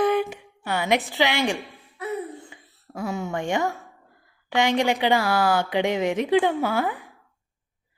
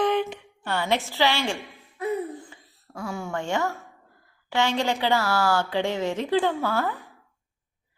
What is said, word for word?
Next triangle. అమ్మయ్య triangle ఎక్కడ? అక్కడే. వెరీ గుడ్ అమ్మా.